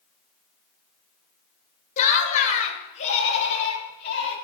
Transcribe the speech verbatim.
(no speech)